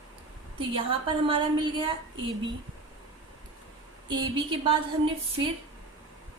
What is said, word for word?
तो यहाँ पर हमारा मिल गया ए बी। ए बी के बाद हमने फिर